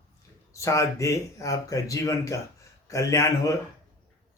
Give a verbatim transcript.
साथ दे, आपका जीवन का कल्याण हो।